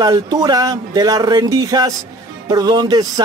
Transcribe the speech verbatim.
a la altura de las rendijas por donde